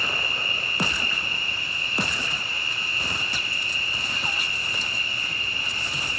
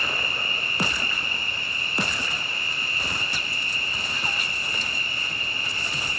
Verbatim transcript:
(no speech)